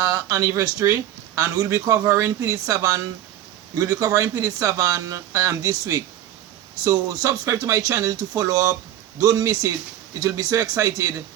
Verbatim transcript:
uh, anniversary, and we'll be covering P D seven. We'll be covering P D seven um, this week. So subscribe to my channel to follow up. Don't miss it. It will be so excited.